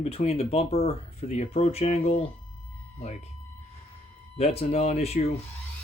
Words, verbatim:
between the bumper for the approach angle, like that's a non-issue.